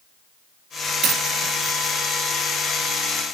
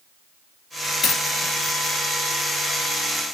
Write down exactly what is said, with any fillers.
(no speech)